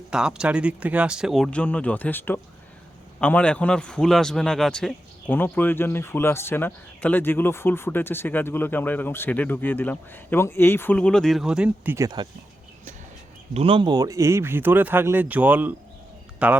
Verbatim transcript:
তাপ চারিদিক থেকে আসছে, ওর জন্য যথেষ্ট। আমার এখন আর ফুল আসবে না গাছে, কোনো প্রয়োজন নেই, ফুল আসছে না। তাহলে যেগুলো ফুল ফুটেছে সে গাছগুলোকে আমরা এরকম শেডে ঢুকিয়ে দিলাম এবং এই ফুলগুলো দীর্ঘদিন টিকে থাকবে। দু নম্বর, এই ভিতরে থাকলে জল তারা